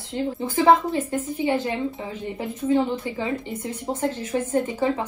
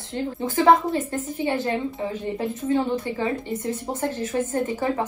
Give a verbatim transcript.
suivre. Donc ce parcours est spécifique à Gemme, euh, je l'ai pas du tout vu dans d'autres écoles et c'est aussi pour ça que j'ai choisi cette école parce